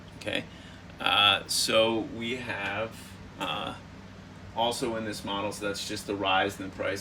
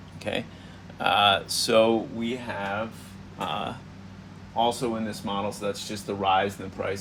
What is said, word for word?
Okay, uh, so we have uh, also in this model, so that's just the rise in the price